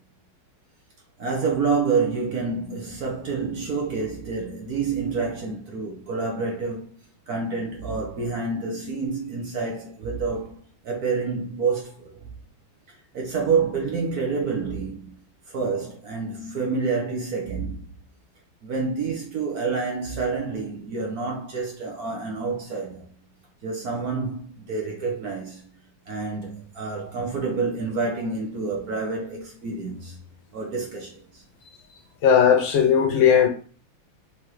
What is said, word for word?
As a blogger, you can subtle showcase their, these interactions through collaborative content or behind the scenes insights without appearing boastful. It's about building credibility first and familiarity second. When these two align suddenly, you're not just a, an outsider, you're someone they recognize and are comfortable inviting into a private experience or discussions. Yeah, absolutely. And